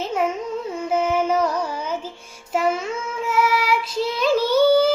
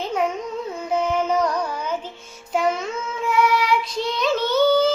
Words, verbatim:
नंदनादि संरक्षिणी